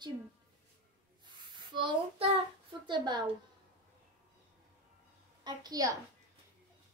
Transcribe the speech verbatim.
Time. Fonta Futebol. Aqui, ó.